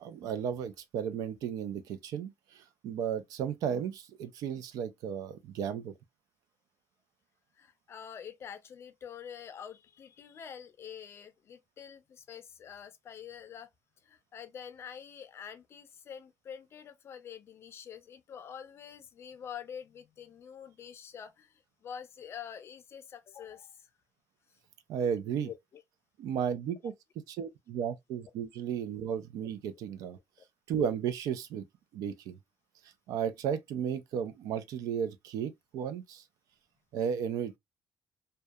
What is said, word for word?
Um, I love experimenting in the kitchen, but sometimes it feels like a gamble. Uh, it actually turned uh, out pretty well. A little spice, uh, spiral. Uh, uh, then I anticipated for a delicious. It was always rewarded with a new dish. Uh, was uh, is a success. I agree. My biggest kitchen disasters usually involve me getting uh, too ambitious with baking. I tried to make a multi layered cake once, uh, and it